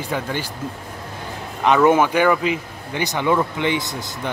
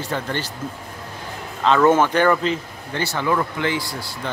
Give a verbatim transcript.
That there is aromatherapy. There is a lot of places that